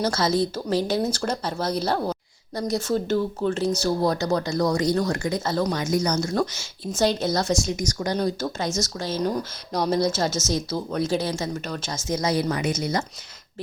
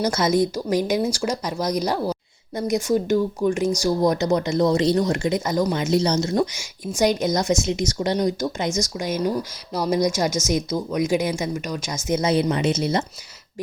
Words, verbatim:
ಖಾಲಿ ಇತ್ತು. ಮೇಂಟೆನೆನ್ಸ್ ಕೂಡ ಪರವಾಗಿಲ್ಲ. ನಮಗೆ food, cool drinks, water bottle ಅವ್ರು ಏನೂ ಹೊರಗಡೆ ಅಲೋ ಮಾಡಲಿಲ್ಲ ಅಂದ್ರೂ ಇನ್ಸೈಡ್ ಎಲ್ಲ ಫೆಸಿಲಿಟೀಸ್ ಕೂಡ ಇತ್ತು. ಪ್ರೈಸಸ್ ಕೂಡ ಏನು ನಾರ್ಮಲ್ ಚಾರ್ಜಸ್ಸೇ ಇತ್ತು. ಒಳಗಡೆ ಅಂತ ಅಂದ್ಬಿಟ್ಟು ಅವ್ರು ಜಾಸ್ತಿ ಎಲ್ಲ ಏನು ಮಾಡಿರಲಿಲ್ಲ.